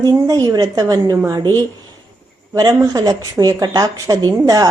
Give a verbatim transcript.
ದಿಂದ ಈ ವ್ರತವನ್ನು ಮಾಡಿ ವರಮಹಾಲಕ್ಷ್ಮಿಯ ಕಟಾಕ್ಷದಿಂದ